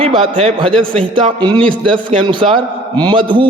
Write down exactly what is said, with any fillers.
बात है हजरत संहिता उन्नीस दस के अनुसार मधु